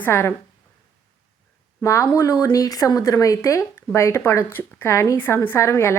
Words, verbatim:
సారం. మామూలు నీటి సముద్రం అయితే బయటపడవచ్చు, కానీ సంసారం ఎలా